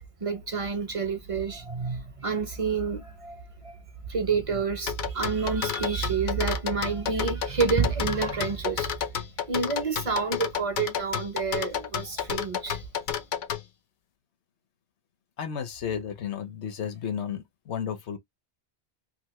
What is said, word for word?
like giant jellyfish, unseen predators, unknown species that might be hidden in the trenches. Even the sound recorded down there was strange. I must say that you know this has been a wonderful